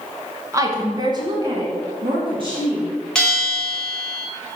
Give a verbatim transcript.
I couldn't bear to look at it, nor could she.